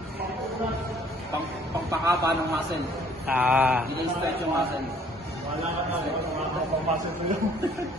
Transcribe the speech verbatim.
Pang, pangpahaba ng muscle. Ah. Ini-stretch yung muscle. Wala ka na. Wala ka pa muscle.